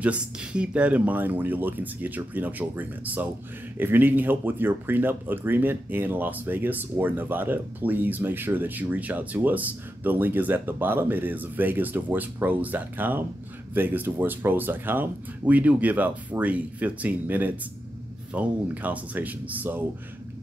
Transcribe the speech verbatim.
Just keep that in mind when you're looking to get your prenuptial agreement. So if you're needing help with your prenup agreement in Las Vegas or Nevada, please make sure that you reach out to us. The link is at the bottom. It is vegas divorce pros dot com, vegas divorce pros dot com. We do give out free fifteen minutes phone consultations. So